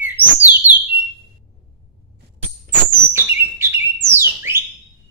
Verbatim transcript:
(no speech)